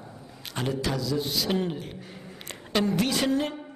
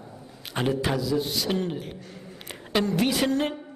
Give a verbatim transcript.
አልታዘዝ ስንል እምቢ ስንል